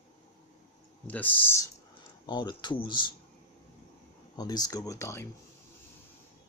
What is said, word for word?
That's all the tools on this Google Dime.